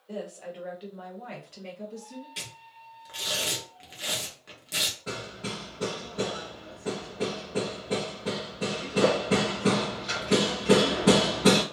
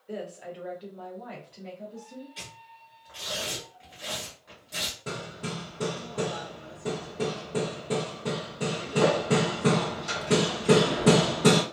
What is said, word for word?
This I directed my wife to make up as soon.